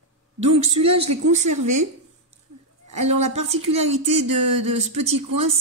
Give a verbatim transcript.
Donc celui-là, je l'ai conservé. Alors la particularité de, de ce petit coin,